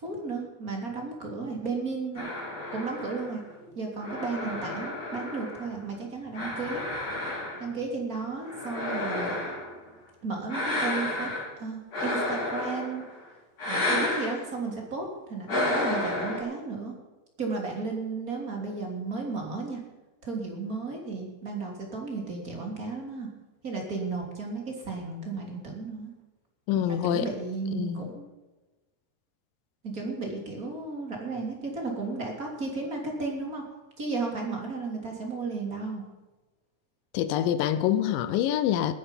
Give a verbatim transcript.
Food nữa mà nó đóng cửa rồi, Baemin cũng đóng cửa luôn rồi. Giờ còn có ba nền tảng bán được thôi à, mà chắc chắn là đăng ký đăng ký trên đó, xong rồi mở mấy cái kênh uh, Instagram cái gì đó, xong mình sẽ post hình ảnh mình làm quảng cáo nữa. Chung là bạn Linh nếu mà bây giờ mới mở nha, thương hiệu mới thì ban đầu sẽ tốn nhiều tiền chạy quảng cáo lắm ha, với lại tiền nộp cho mấy cái sàn thương mại điện tử nữa. Ừ, rồi hồi chuẩn bị ừ. cũng chuẩn bị kiểu rõ ràng hết chứ, tức là cũng đã có chi phí marketing đúng không, chứ giờ không phải mở ra là người ta sẽ mua liền đâu. Thì tại vì bạn cũng hỏi á, là